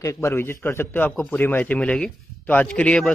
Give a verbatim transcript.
एक बार विजिट कर सकते हो, आपको पूरी माहिती मिलेगी। तो आज के लिए बस